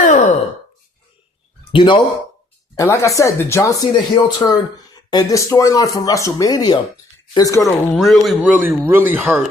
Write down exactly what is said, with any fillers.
You know? And like I said, the John Cena heel turn and this storyline for WrestleMania is going to really, really, really hurt